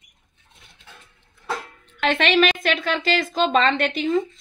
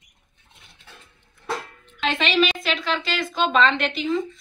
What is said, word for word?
ऐसा ही मैं सेट करके इसको बांध देती हूँ।